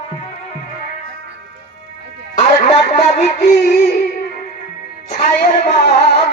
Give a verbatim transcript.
আর doctor কি ছায়ের মা